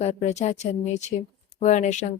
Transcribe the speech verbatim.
પર પ્રજા જન્મે છે. વર્ણશંકર